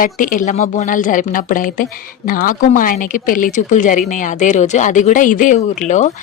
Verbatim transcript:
కాబట్టి ఎల్లమ్మ బోనాలు జరిపినప్పుడు అయితే నాకు మా ఆయనకి పెళ్లి చూపులు జరిగినాయి అదే రోజు, అది కూడా ఇదే ఊర్లో.